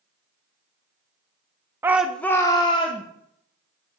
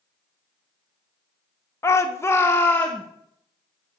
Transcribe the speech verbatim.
Advance!